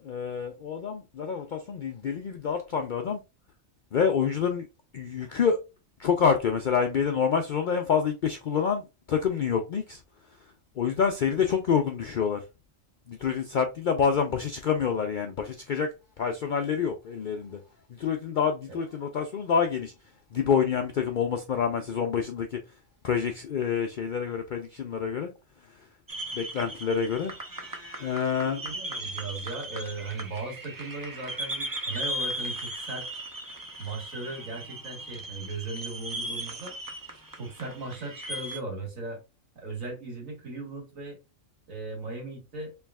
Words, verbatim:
Ee, o adam zaten rotasyon değil, deli gibi dar tutan bir adam. Ve oyuncuların yükü çok artıyor. Mesela N B A'de normal sezonda en fazla ilk beşi kullanan takım New York Knicks. O yüzden seride çok yorgun düşüyorlar. Detroit'in sertliğiyle bazen başa çıkamıyorlar yani. Başa çıkacak personelleri yok ellerinde. Detroit'in daha Detroit'in rotasyonu daha geniş. Dibe oynayan bir takım olmasına rağmen sezon başındaki project e, şeylere göre, prediction'lara göre, beklentilere göre. Ee, Biraz ya, e, hani bazı takımların zaten bir temel olarak hani çok sert maçları gerçekten şey, hani göz önünde bulundurduğumuzda çok sert maçlar çıkarabiliyorlar. Mesela özellikle izlediğimde Cleveland ve e, Miami Heat'te